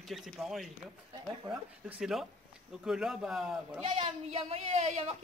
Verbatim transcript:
Ses parents et les gars. Bref, voilà. Donc c'est là. Donc euh, là, bah voilà. Il y a, il y a, il y a marqué.